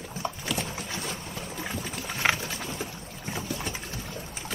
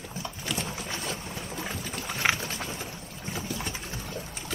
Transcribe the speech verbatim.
(no speech)